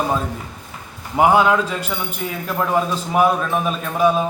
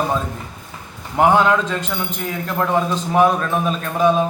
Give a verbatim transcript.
మారింది. మహానాడు జంక్షన్ నుంచి వెనుకబడి వరకు సుమారు రెండు వందల కెమెరాలను